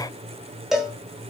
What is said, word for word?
(no speech)